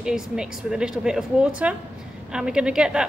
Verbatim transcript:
is mixed with a little bit of water, and we're going to get that